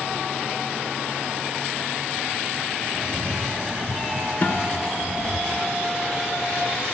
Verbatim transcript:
(no speech)